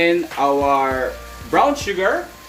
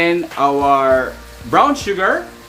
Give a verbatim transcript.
And our brown sugar